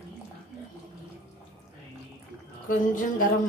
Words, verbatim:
కొంచెం గరం